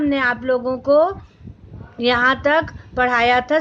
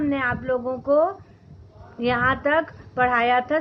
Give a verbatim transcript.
हमने आप लोगों को यहाँ तक पढ़ाया था।